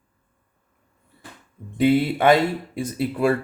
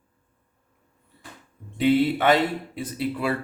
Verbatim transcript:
di is equal